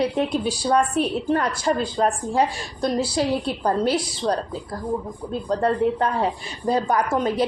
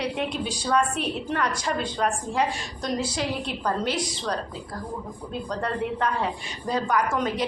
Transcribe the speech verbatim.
कहते हैं कि विश्वासी इतना अच्छा विश्वासी है तो निश्चय है कि परमेश्वर अपने कहुओं को भी बदल देता है। वह बातों में